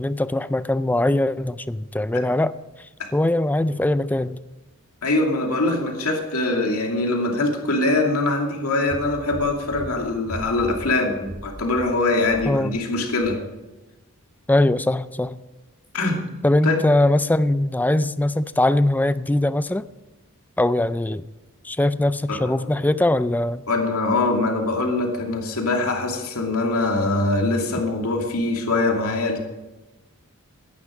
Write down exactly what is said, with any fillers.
إن أنت تروح مكان معين عشان تعملها، لأ، هواية عادي في أي مكان. ايوه، ما انا بقول لك، انا اكتشفت آه، يعني لما دخلت الكليه ان انا عندي هوايه، ان انا بحب اقعد اتفرج على ال- على الافلام، واعتبرها هوايه عادي، ما اه، عنديش مشكله. أيوة، صح صح. طب أنت طيب. مثلا عايز مثلا تتعلم هواية جديدة مثلا، أو يعني شايف نفسك شغوف ناحيتها ولا؟ وانا اه ما انا بقول لك، انا السباحه حاسس ان انا لسه الموضوع فيه شويه معايا.